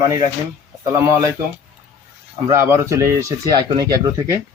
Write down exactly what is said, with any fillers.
মানি রাহিম, আসসালামু আলাইকুম। আমরা আবারও চলে এসেছি আইকনিক অ্যাগ্রো থেকে।